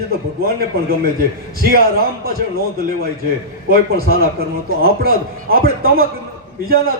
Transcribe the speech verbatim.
તો ભગવાનને પણ ગમે છે. સિયારામ પાછળ નોંધ લેવાય છે કોઈ પણ સારા કર્મ તો આપણા આપણે તમક બીજાના